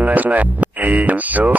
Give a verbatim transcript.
He himself